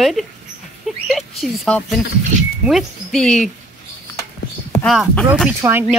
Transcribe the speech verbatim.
Good. She's helping with the uh, ropey twine. No.